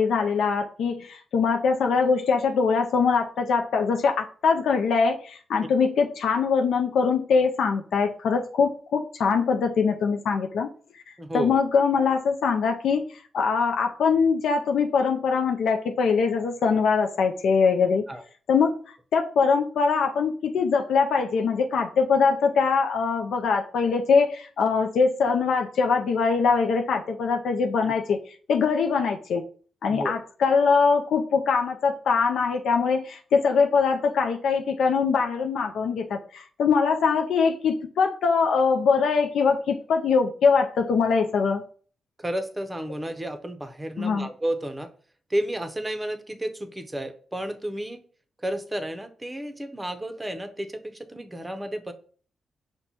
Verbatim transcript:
झालेला आहात, की तुम्हाला त्या सगळ्या गोष्टी अशा डोळ्यासमोर आत्ताच्या आत्ता जशा आत्ताच घडल्याय आणि तुम्ही इतके छान वर्णन करून ते सांगतायत. खरंच खूप खूप छान पद्धतीने तुम्ही सांगितलं. तर हो. मग अ, मला असं सांगा, की अ, आपण ज्या तुम्ही परंपरा म्हटल्या, की पहिले जसं सणवार असायचे वगैरे, हां. तर मग त्या परंपरा आपण किती जपल्या पाहिजे? म्हणजे खाद्यपदार्थ त्या अ, बघा पहिलेचे अ, जे सणवार जेव्हा दिवाळीला वगैरे खाद्यपदार्थ जे बनायचे, ते घरी बनायचे आणि हो. आजकाल अ, खूप कामाचा ताण आहे, त्यामुळे ते सगळे पदार्थ काही-काही ठिकाणाहून बाहेरून मागवून घेतात. तर मला सांगा, की हे कितपत अ, बरं आहे किंवा कितपत योग्य वाटतं तुम्हाला हे सगळं? खरंच तर सांगू ना, जे आपण बाहेरनं हां. मागवतो ना, ते मी असं नाही म्हणत की ते चुकीचं आहे. पण तुम्ही खरंच तर आहे ना, ते जे मागवताय ना, त्याच्यापेक्षा तुम्ही घरामध्ये